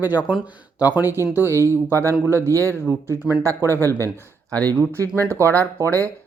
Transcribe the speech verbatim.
যখন তখনই কিন্তু এই উপাদানগুলো দিয়ে রুট ট্রিটমেন্টটা করে ফেলবেন। আর এই রুট ট্রিটমেন্ট করার পরে